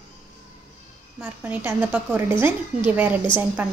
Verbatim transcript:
Mark பண்ணிவிட்டு அந்த பக்கம் ஒரு டிசைன், இங்கே வேறு டிசைன் பண்ணுறேன்.